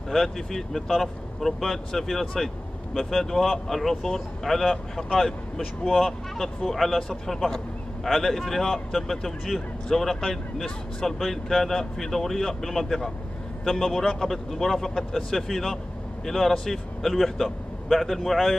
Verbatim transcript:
هاتفي من طرف ربان سفينة صيد، مفادها العثور على حقائب مشبوهة تطفو على سطح البحر. على إثرها تم توجيه زورقين نصف صلبين كان في دورية بالمنطقة. تم مراقبة مرافقة السفينة إلى رصيف الوحدة بعد المعاينة